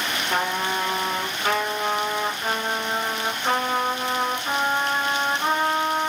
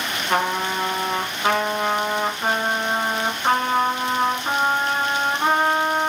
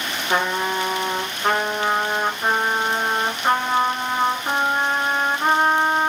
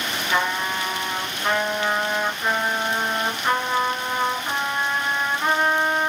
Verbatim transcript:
(no speech)